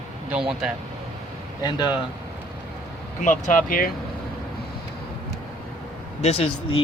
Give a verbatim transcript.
Don't want that. And uh, come up top here. This is the